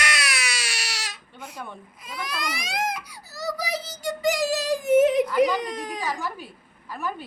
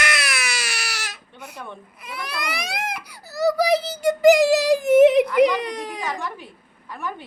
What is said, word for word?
এবার কেমন এবার কেমন হলো? আর মারবি দিদিকে, আর মারবি আর মারবি